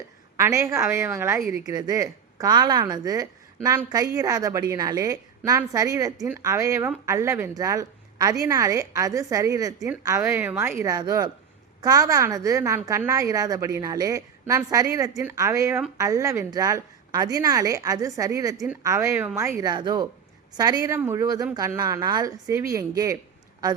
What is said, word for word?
அநேக அவயவங்களாய் இருக்கிறது. காலானது நான் கையிராதபடியினாலே நான் சரீரத்தின் அவயவம் அல்லவென்றால் அதனாலே அது சரீரத்தின் அவயவமாய் இராதோ. காதானது நான் கண்ணாயிராதபடினாலே நான் சரீரத்தின் அவயவம் அல்லவென்றால் அதனாலே அது சரீரத்தின் அவயவமாய் இராதோ. சரீரம் முழுவதும் கண்ணானால் செவி எங்கே?